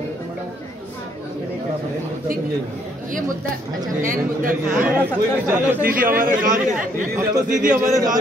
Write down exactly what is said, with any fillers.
ये मुद्दा अच्छा मेन मुद्दा था। दीदी हमारे दीदी हमारे